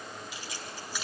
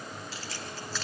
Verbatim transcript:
(no speech)